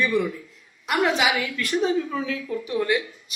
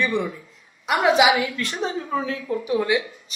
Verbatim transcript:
বিবরণী। আমরা জানি বিষয়টা বিবরণী করতে হলে